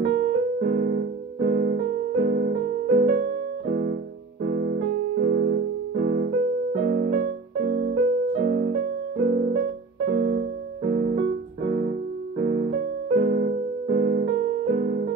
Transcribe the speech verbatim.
(no speech)